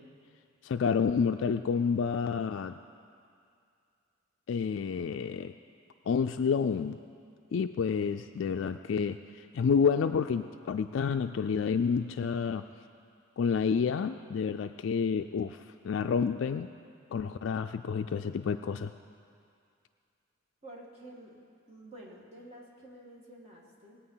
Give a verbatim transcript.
Sacaron un Mortal Kombat eh, Onslaught. Y pues de verdad que es muy bueno porque ahorita en la actualidad hay mucha... Con la I A, de verdad que uf, la rompen con los gráficos y todo ese tipo de cosas. Porque, bueno, de las que me mencionaste,